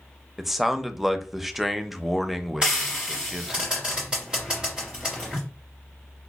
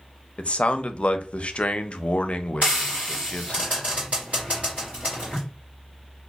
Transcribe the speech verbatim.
It sounded like the strange warning wind that gives